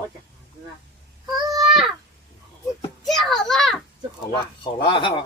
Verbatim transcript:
好讲，是吧？好了，这好了，这好了，好了哈。